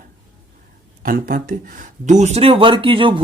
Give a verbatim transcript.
अनुपात है। दूसरे वर्ग की जो